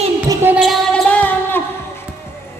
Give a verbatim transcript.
Pito na lang naman.